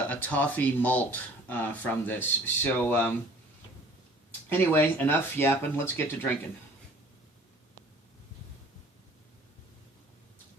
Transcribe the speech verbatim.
a toffee malt uh, from this. So um, anyway, enough yapping. Let's get to drinking.